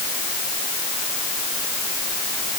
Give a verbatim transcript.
(no speech)